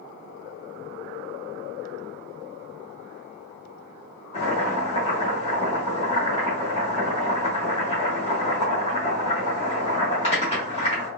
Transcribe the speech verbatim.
(no speech)